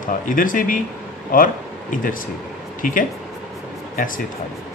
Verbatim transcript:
हाँ, इधर से भी और इधर से, ठीक है, ऐसे था।